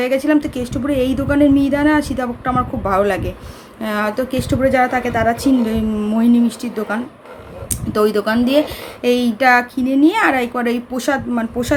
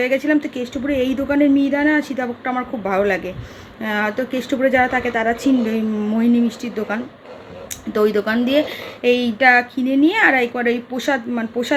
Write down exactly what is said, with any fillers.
হয়ে গেছিলাম। তো কেষ্টপুরে এই দোকানের মিহিদানা আর সীতাভোগটা আমার খুব ভালো লাগে। তো কেষ্টপুরে যারা থাকে তারা চিনবে, মোহিনী মিষ্টির দোকান। তো ওই দোকান দিয়ে এইটা কিনে নিয়ে আর এই করে এই প্রসাদ মানে প্রসাদ